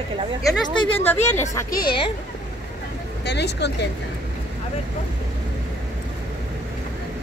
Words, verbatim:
Yo no estoy viendo bienes aquí, ¿eh? Tenéis contenta. A ver,